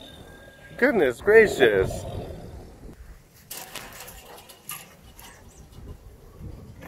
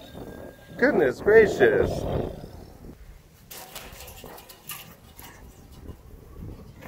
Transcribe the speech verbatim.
Goodness gracious.